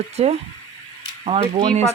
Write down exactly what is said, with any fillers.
হচ্ছে আমার বোন